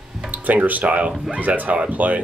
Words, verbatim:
finger style, because that's how I play.